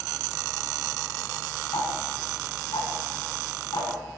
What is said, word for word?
(no speech)